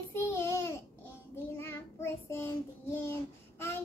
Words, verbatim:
In Indianapolis, Indiana.